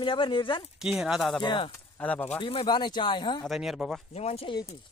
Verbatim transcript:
मिलाबर निर्जन की है ना आधा आधा बाबा आधा बाबा भी मैं बाने चाय हां आधा नियर बाबा निवान छे येती